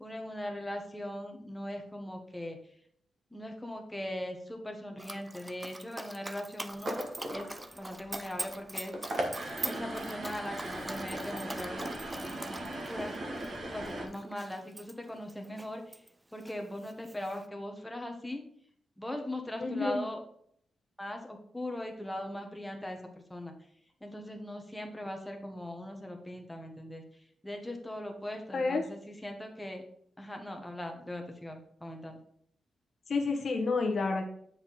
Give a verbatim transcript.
uno en una relación no es como que, no es como que súper sonriente. De hecho, en una relación uno es bastante vulnerable porque es esa persona a la que no te mete muchas cosas más malas. Incluso te conoces mejor porque vos no te esperabas que vos fueras así. Vos mostrás tu lado más oscuro y tu lado más brillante a esa persona. Entonces no siempre va a ser como uno se lo pinta, ¿me entendés? De hecho es todo lo opuesto. Entonces sí siento que... Ajá, no, habla, luego te sigo comentando. Sí, sí, sí, no, y la verdad